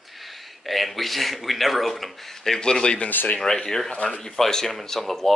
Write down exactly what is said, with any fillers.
and we we never opened them. They've literally been sitting right here. I don't know, you've probably seen them in some of the vlogs.